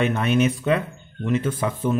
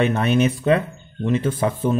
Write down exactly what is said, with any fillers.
nine ए square गुणित सातशो